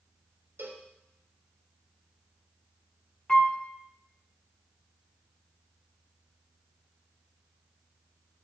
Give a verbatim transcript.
(no speech)